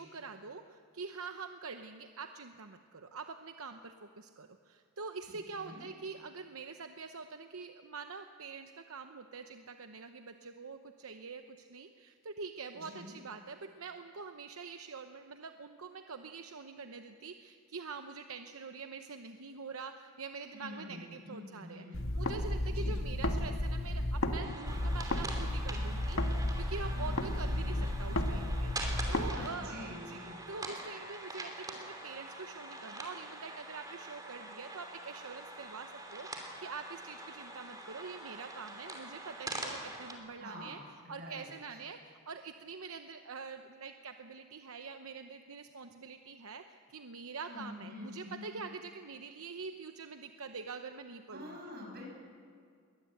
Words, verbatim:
करा दो कि हाँ हम कर लेंगे, आप चिंता मत करो, आप अपने काम पर फोकस करो। तो इससे क्या होता है कि अगर मेरे साथ भी ऐसा होता है ना कि माना पेरेंट्स का काम होता है चिंता करने का कि बच्चे को कुछ चाहिए या कुछ नहीं, तो ठीक है, बहुत अच्छी बात है, बट मैं उनको हमेशा ये श्योर मतलब उनको मैं कभी ये शो नहीं करने देती कि हाँ मुझे टेंशन हो रही है, मेरे से नहीं हो रहा, या मेरे दिमाग में नेगेटिव थॉट्स आ रहे हैं। मुझे ऐसा लगता है कि जो मेरा स्ट्रेस है ना, मेरा अब मैं ढूंढ कर मैं अपना खुद ही कर लूँगी, क्योंकि अब और कोई कर भी नहीं सकता उस टाइम पे। तो तो उस टाइम पे मुझे लगता है कि अपने पेरेंट्स को शो नहीं करना, और ये होता है कि अगर आपने शो कर दिया तो आप एक एश्योरेंस दिलवा सकते हो कि आप इस चीज़ की चिंता मत करो, ये मेरा काम है, मुझे पता है कि मुझे कितने नंबर लाने हैं और कैसे लाने हैं, और इतनी मेरे अंदर लाइक कैपेबिलिटी है या मेरे अंदर इतनी रिस्पॉन्सिबिलिटी है कि मेरा काम है, मुझे पता है कि आगे जाके मेरे लिए ही फ्यूचर में दिक्कत देगा अगर मैं नहीं पढ़ूंगी। हाँ,